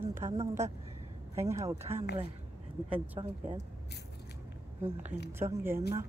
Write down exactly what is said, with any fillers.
他弄得很好看嘞，很很庄严，嗯，很庄严哦。